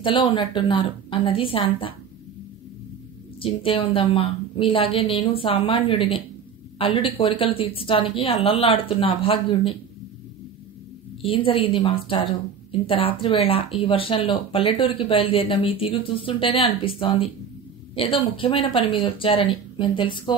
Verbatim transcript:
చింతలో ఉన్నట్టున్నారు అన్నది శాంత. చింతే ఉందమ్మా, మీలాగే నేను సామాన్యుడినే. అల్లుడి కోరికలు తీర్చడానికి అల్లల్లాడుతున్న అభాగ్యుడిని. ఏం జరిగింది మాస్టారు? ఇంత రాత్రివేళ ఈ వర్షంలో పల్లెటూరికి బయలుదేరిన మీ తీరు చూస్తుంటేనే అనిపిస్తోంది ఏదో ముఖ్యమైన పని మీద వచ్చారని. మేము తెలుసుకో